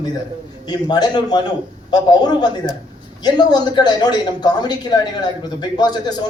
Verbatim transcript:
ಬಂದಿದ್ದಾರೆ, ಈ ಮಡೆನೂರ್ ಮನು ಪಾಪ ಅವರು ಬಂದಿದ್ದಾರೆ. ಎಲ್ಲೋ ಒಂದು ಕಡೆ ನೋಡಿ ನಮ್ಮ ಕಾಮಿಡಿ ಕಿಲಾಡಿಗಳಾಗಿರ್ಬೋದು, ಬಿಗ್ ಬಾಸ್ ಜೊತೆ